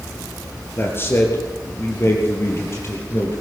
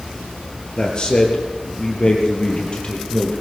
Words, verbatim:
That said, we beg the reader to take note